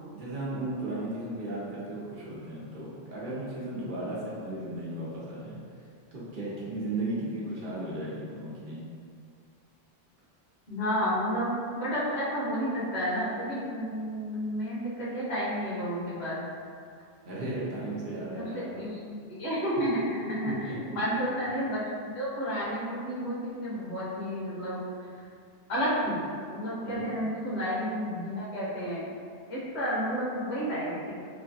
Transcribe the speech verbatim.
जैसे हम पुरानी चीज़ों को याद करते हुए खुश होते हैं, तो अगर वो चीज़ें दोबारा से हमारी ज़िंदगी में वापस आ जाएँ, तो क्या कितनी ज़िंदगी कितनी खुशहाल हो जाएगी हम लोगों की, नहीं? हाँ, मतलब बट अभी तक तो हो नहीं सकता है ना, क्योंकि मेन दिक्कत ये टाइम नहीं है लोगों के पास। अरे! टाइम से याद है सबसे ना। इ ये मान लो पहले बच जो पुरानी वो थी, वो चीज़ें बहुत ही मतलब अलग थी। मतलब कहते हैं ना, जिसको लाइफ जीना कहते हैं, इट्स अ मतलब वही लाइफ थी।